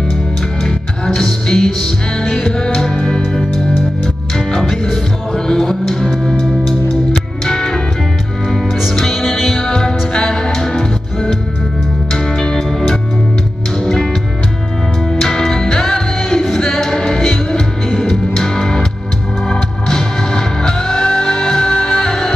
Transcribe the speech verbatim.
I'll just be a sandy herb, I'll be a foreign word. It's the meaning of your type of blue. And I leave that you and you.